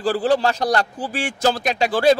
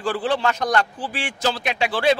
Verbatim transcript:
গরুগুলো মাশাআল্লাহ খুবই চমৎকার একটা গরু।